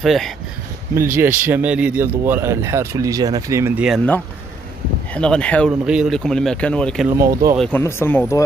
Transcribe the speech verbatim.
فاح من الجهه الشماليه ديال دوار الحارث واللي جا هنا في اليمين ديالنا. حنا غنحاولوا نغيروا لكم المكان ولكن الموضوع غيكون نفس الموضوع.